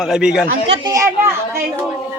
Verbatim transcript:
Mga kaibigan. Ang katiyan na.